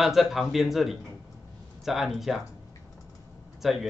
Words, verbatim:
那在旁边这里再按一下，再圆。